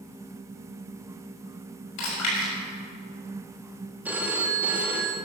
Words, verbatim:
(no speech)